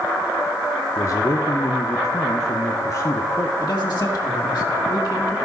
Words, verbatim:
Reserveert u een minuut voor voor meer fossiele koolstof? It doesn't stop to be honest. We can